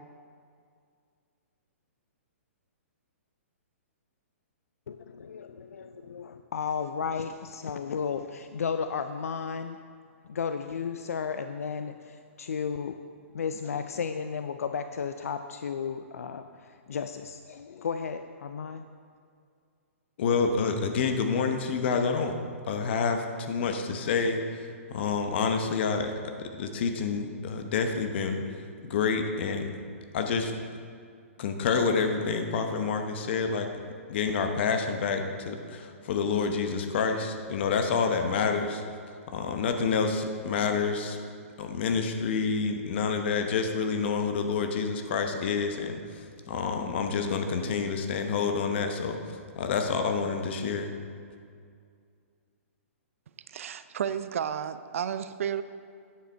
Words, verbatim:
All right, so we'll go to Armand, go to you, sir, and then to Miz Maxine, and then we'll go back to the top to uh, Justice. Go ahead, Armand. Well, uh, again, good morning to you guys. I don't uh, have too much to say. Um, honestly, I the teaching uh, definitely been great, and I just concur with everything Prophet Marcus said, like getting our passion back to for the Lord Jesus Christ. You know, that's all that matters. Um, nothing else matters. No ministry, none of that. Just really knowing who the Lord Jesus Christ is, and um, I'm just going to continue to stand hold on that. So uh, that's all I wanted to share. Praise God. Honor the Spirit